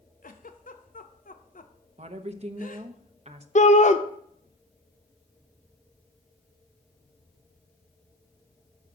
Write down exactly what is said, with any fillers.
Got everything now? Ask. Philip!